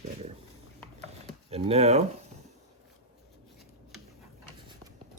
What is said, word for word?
better. And now